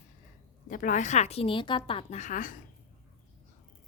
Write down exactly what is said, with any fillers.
เรียบร้อยค่ะทีนี้ก็ตัดนะคะ